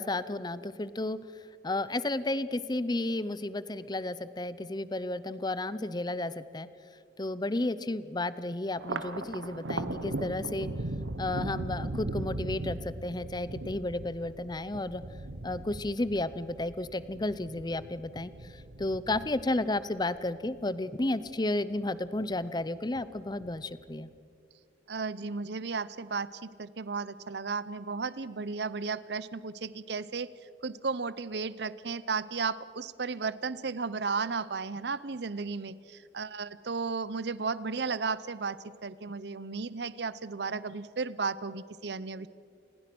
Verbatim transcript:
साथ हो ना, तो फिर तो अ, ऐसा लगता है कि किसी भी मुसीबत से निकला जा सकता है, किसी भी परिवर्तन को आराम से झेला जा सकता है। तो बड़ी ही अच्छी बात रही आपने जो भी चीज़ें बताई कि किस तरह से अ, हम खुद को मोटिवेट रख सकते हैं, चाहे कितने ही बड़े परिवर्तन आएँ, और अ, कुछ चीज़ें भी आपने बताई, कुछ टेक्निकल चीज़ें भी आपने बताई। तो काफ़ी अच्छा लगा आपसे बात करके, और इतनी अच्छी और इतनी महत्वपूर्ण जानकारियों के लिए आपका बहुत-बहुत शुक्रिया। अ, जी, मुझे भी आपसे बातचीत करके बहुत अच्छा लगा। आपने बहुत ही बढ़िया-बढ़िया प्रश्न पूछे कि कैसे खुद को मोटिवेट रखें ताकि आप उस परिवर्तन से घबरा ना पाएँ, है ना, अपनी ज़िंदगी में। अ, तो मुझे बहुत बढ़िया लगा आपसे बातचीत करके। मुझे उम्मीद है कि आपसे दोबारा कभी फिर बात होगी किसी अन्य विष